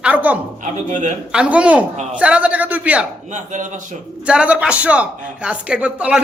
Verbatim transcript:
আর কম আমি কমু চার হাজার টাকা দুই পেয়ার না চার হাজার পাঁচশো চার হাজার পাঁচশো আজকে একবার তলা